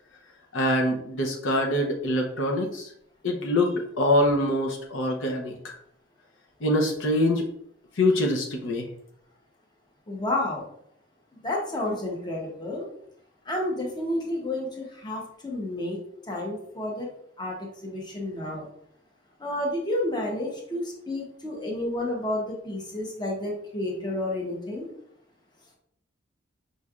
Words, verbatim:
and discarded electronics, it looked almost organic in a strange, futuristic way. Wow, that sounds incredible. I'm definitely going to have to make time for that art exhibition now. Uh, did you manage to speak to anyone about the pieces, like the creator or anything?